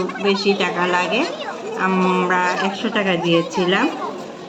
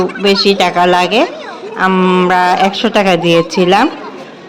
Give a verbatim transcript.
বেশি টাকা লাগে, আমরা একশো টাকা দিয়েছিলাম।